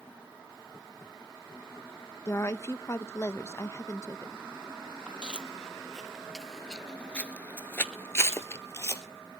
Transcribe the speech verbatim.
There are a few private letters I haven't opened.